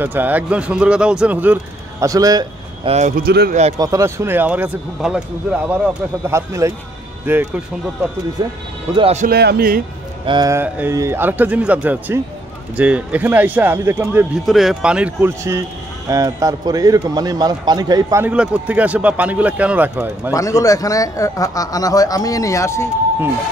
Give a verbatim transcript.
আচ্ছা, একদম সুন্দর কথা বলছেন হুজুর। আসলে হুজুরের কথাটা শুনে আমার কাছে খুব ভালো লাগছে। হুজুর আবারও আপনার সাথে হাত মিলাই যে খুব সুন্দর তথ্য দিচ্ছে হুজুর। আসলে আমি এই আরেকটা জিনিস জানতে চাচ্ছি যে এখানে আইসা আমি দেখলাম যে ভিতরে পানির কলসি, তারপরে এরকম মানে মানুষ পানি খায়, এই পানিগুলো কোথেকে আসে বা পানিগুলো কেন রাখা হয়? পানিগুলো এখানে আনা হয়, আমি নিয়ে আসি।